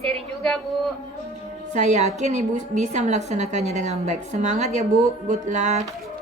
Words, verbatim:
Sharing juga, Bu. Saya yakin Ibu bisa melaksanakannya dengan baik. Semangat ya, Bu. Good luck.